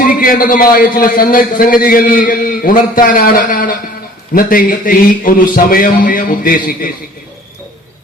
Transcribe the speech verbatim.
ിക്കേണ്ടതുമായ ചില സംഗതികൾ ഉണർത്താനാണ് ഇന്നത്തെ ഈ ഒരു സമയം ഉദ്ദേശിക്കുന്നത്.